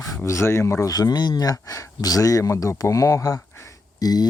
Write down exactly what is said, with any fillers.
взаєморозуміння, взаємодопомога і